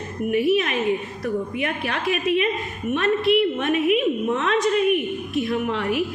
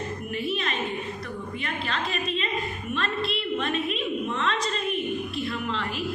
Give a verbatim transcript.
नहीं आएंगे। तो गोपियाँ क्या कहती हैं? मन की मन ही मांझ रही कि हमारी